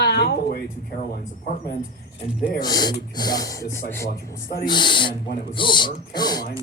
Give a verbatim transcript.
Wow. Make their way to Caroline's apartment, and there they would conduct this psychological study, and when it was over, Caroline